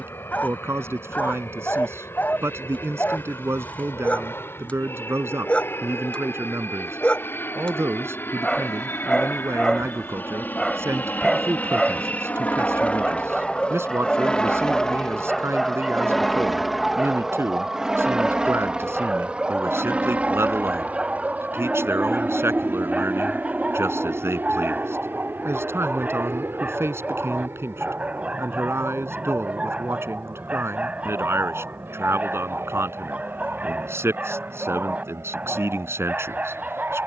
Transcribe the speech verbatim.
or caused its flying to cease, but the instant it was pulled down, the birds rose up in even greater numbers. All those who depended in any way on agriculture sent pitiful protests to Preston Lucas. Miss Watford received me as kindly as before. Minnie, too, seemed glad to see me. They were simply let alone to teach their own secular learning just as they pleased. As time went on, her face became pinched, and her eyes dull with watching and crying. Mid Irishmen traveled on the continent in the sixth, seventh, and succeeding centuries,